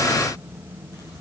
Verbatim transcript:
(no speech)